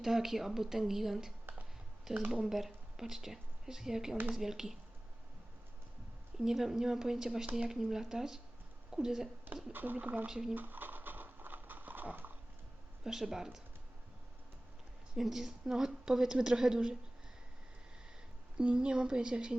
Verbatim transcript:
Taki, albo ten gigant. To jest bomber. Patrzcie. Wiecie, jaki on jest wielki. I nie wiem, nie mam pojęcia właśnie jak nim latać. Kurde, zablokowałam się w nim. O. Proszę bardzo. Więc jest, no powiedzmy trochę duży. Nie, nie mam pojęcia jak się